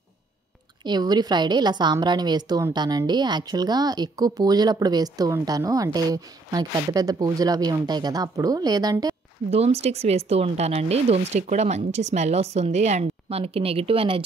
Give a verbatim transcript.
Every Friday ఇలా సాంబ్రాణి వేస్తూ ఉంటానండి. యాక్చువల్గా ఎక్కువ పూజలప్పుడు వేస్తూ ఉంటాను, అంటే మనకి పెద్ద పెద్ద పూజలు అవి ఉంటాయి కదా అప్పుడు. లేదంటే ధూమ్ స్టిక్స్ వేస్తూ ఉంటానండి. ధూమ్ స్టిక్ కూడా మంచి స్మెల్ వస్తుంది అండ్ మనకి నెగిటివ్ ఎనర్జీ